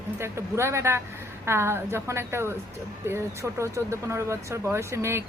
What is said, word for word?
কিন্তু একটা বুড়া বেটা যখন একটা ছোট চোদ্দ পনেরো বছর বয়সে মেয়েকে